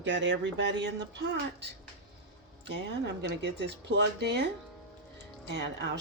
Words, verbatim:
Got everybody in the pot, and I'm going to get this plugged in, and I'll